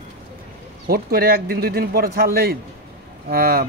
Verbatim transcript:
হুট করে একদিন দুই দিন পরে ছাড়লেই